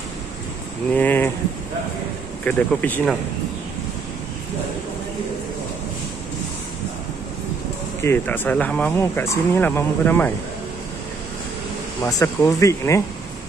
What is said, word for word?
Ni kedai kopi Cina. Okey, tak salah mamu kat sini lah mamu kedamai. Masa Covid ni